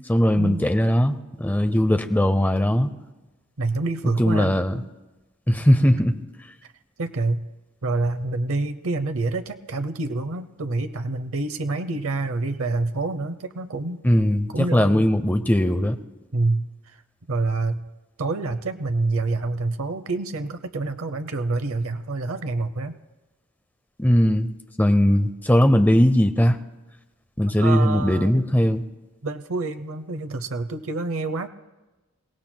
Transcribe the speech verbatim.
Xong rồi mình chạy ra đó, ờ, du lịch đồ ngoài đó. Này giống đi Nói phượt chung quá à. là Chắc kệ. Rồi là mình đi cái ảnh nó địa đó chắc cả buổi chiều luôn á. Tôi nghĩ tại mình đi xe máy đi ra rồi đi về thành phố nữa chắc nó cũng ừm, cũng chắc là lâu. nguyên một buổi chiều đó. Ừ. Rồi là tối là chắc mình dạo dạo ngoài thành phố kiếm xem có cái chỗ nào có quảng trường rồi đi dạo dạo thôi là hết ngày một rồi đó. Ừm, rồi sau đó mình đi cái gì ta? Mình sẽ đi thêm một địa điểm Ờ, tiếp theo. bên Phú Yên, bên Phú Yên thực sự tôi chưa có nghe quá.